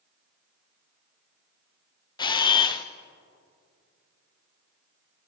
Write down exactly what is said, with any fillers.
(no speech)